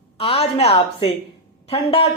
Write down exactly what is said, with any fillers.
आज मैं आपसे ठंडा